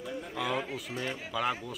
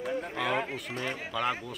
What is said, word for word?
और उसमें बड़ा गोश्त